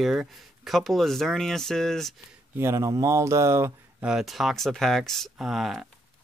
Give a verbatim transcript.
here. Couple of Xerneases. You got an Omaldo, uh, Toxapex, uh,